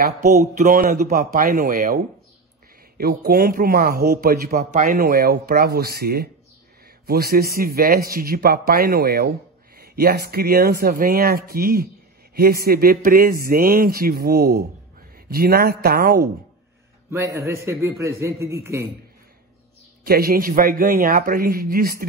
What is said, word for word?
a poltrona do Papai Noel. Eu compro uma roupa de Papai Noel pra você. Você se veste de Papai Noel. E as crianças vêm aqui receber presente, vô, de Natal. Mas receber presente de quem? Que a gente vai ganhar pra gente distribuir.